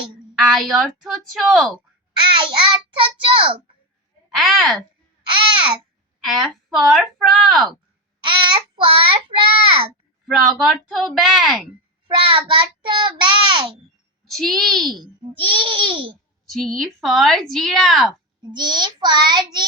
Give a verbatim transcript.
I অর্থ চোখ, I অর্থ চোখ। F, F, F for frog, F for frog, frog অর্থ ব্যাঙ, frog অর্থ ব্যাঙ। G, G, G for giraffe, G for giraffe.